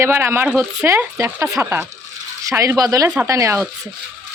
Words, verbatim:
এবার আমার হচ্ছে একটা ছাতা, শাড়ির বদলে ছাতা নেওয়া হচ্ছে।